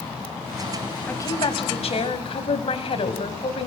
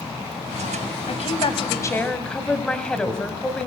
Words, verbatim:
I came back to the chair and covered my head over, hoping